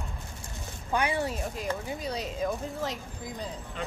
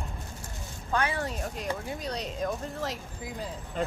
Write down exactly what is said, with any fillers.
Finally, okay, we're gonna be late. It opens in like three minutes. Okay.